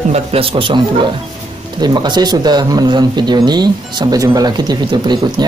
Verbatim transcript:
empat belas nol dua. Terima kasih sudah menonton video ini. Sampai jumpa lagi di video berikutnya.